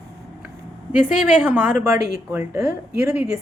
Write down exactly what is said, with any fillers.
திசைவேக மாறுபாடு equal to இறுதி திசை